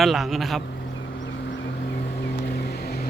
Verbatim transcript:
ด้านหลังนะครับ